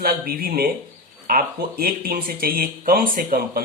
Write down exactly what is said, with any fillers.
लाख बीवी में आपको एक टीम से चाहिए कम से कम